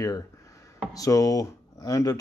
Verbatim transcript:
here. So I ended up